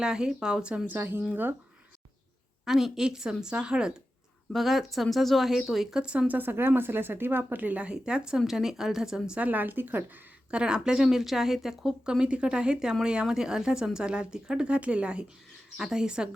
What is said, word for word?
आहे, पाव चमचा हिंग आणि एक चमचा हळद. बघा चमचा जो आहे तो एकच चमचा सगळ्या मसाल्यासाठी वापरलेला आहे. त्याच चमच्याने अर्धा चमचा लाल तिखट, कारण आपल्या ज्या मिरच्या आहेत त्या खूप कमी तिखट आहेत त्यामुळे यामध्ये अर्धा चमचा लाल तिखट घातलेला आहे. आता हे सगळं